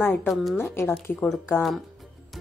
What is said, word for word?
നന്നായിട്ടൊന്ന് ഇളക്കി കൊടുക്കാം.